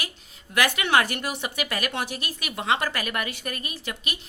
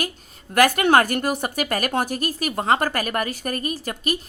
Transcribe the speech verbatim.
western margin पे वो सबसे पहले पहुंचेगी, इसलिए वहां पर पहले बारिश करेगी, जबकि